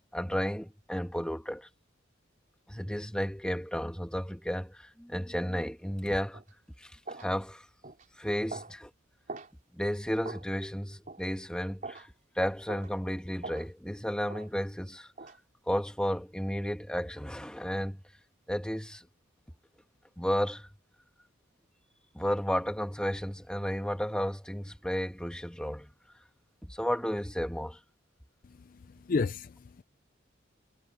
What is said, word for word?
are drying and polluted. Cities like Cape Town, South Africa, and Chennai, India, have faced day zero situations, days when taps run completely dry. This alarming crisis calls for immediate actions, and that is where where water conservation and rainwater harvesting play a crucial role. So, what do you say more? Yes.